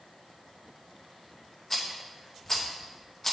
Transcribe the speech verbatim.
(no speech)